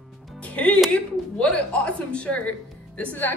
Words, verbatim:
Keep, what an awesome shirt. This is actually